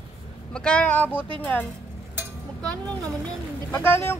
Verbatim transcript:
Magkano aabutin yan? Magkano lang naman yan? Magkano yung